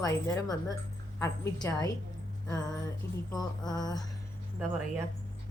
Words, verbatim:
വൈകുന്നേരം വന്ന് അഡ്മിറ്റായി. ഇനിയിപ്പോൾ എന്താ പറയുക,